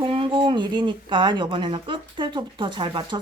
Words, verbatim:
공공일이니까 이번에는 끝에서부터 잘 맞춰서